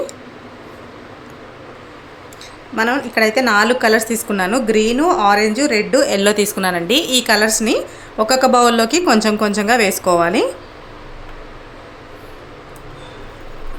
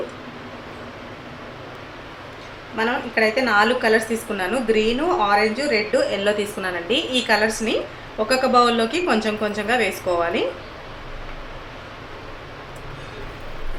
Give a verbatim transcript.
మనం ఇక్కడైతే నాలుగు కలర్స్ తీసుకున్నాను. గ్రీను, ఆరెంజ్, రెడ్, ఎల్లో తీసుకున్నానండి. ఈ కలర్స్ని ఒక్కొక్క బౌల్లోకి కొంచెం కొంచెంగా వేసుకోవాలి.